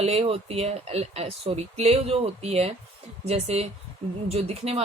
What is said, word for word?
clay होती है, sorry clay जो होती है, जैसे जो दिखने वाली